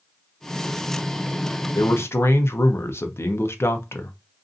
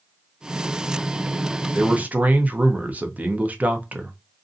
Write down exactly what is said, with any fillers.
There were strange rumours of the English doctor.